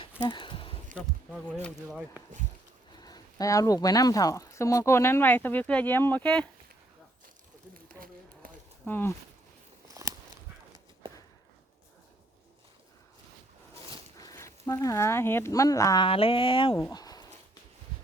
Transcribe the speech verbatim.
ไปเอาลูกไปน้ำเถอะสมโกนั้นไว้สวิเครือเยี่ยมโอเคอืมมาหาเห็ดมันหลาแล้ว